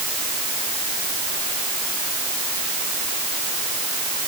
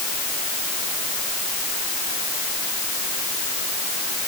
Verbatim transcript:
(no speech)